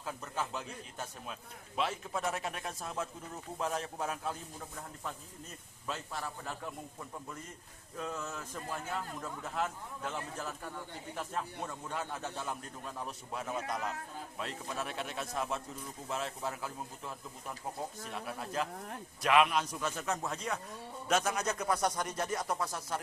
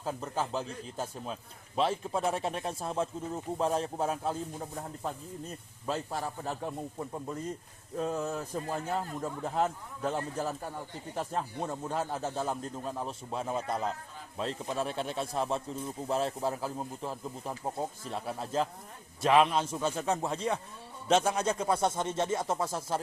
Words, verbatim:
akan berkah bagi kita semua. Baik kepada rekan-rekan sahabatku duluku barayaku, barangkali mudah-mudahan di pagi ini baik para pedagang maupun pembeli eh, semuanya mudah-mudahan dalam menjalankan aktivitasnya mudah-mudahan ada dalam lindungan Allah Subhanahu wa taala. Baik kepada rekan-rekan sahabatku duluku barayaku, barangkali membutuhkan kebutuhan pokok silakan aja. Jangan sungkan-sungkan Bu Haji ya. Datang aja ke Pasar Sari Jadi atau Pasar Sari